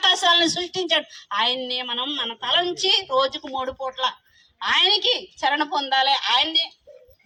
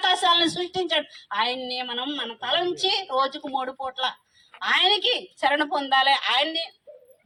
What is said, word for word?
ఆకాశాలను సృష్టించాడు. ఆయన్ని మనం మన తలంచి రోజుకు మూడు పూట్ల ఆయనకి శరణ పొందాలి. ఆయన్ని